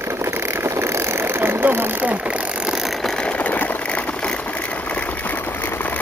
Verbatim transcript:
Mantong, mantong.